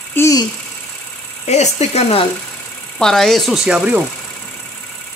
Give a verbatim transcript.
Y este canal para eso se abrió.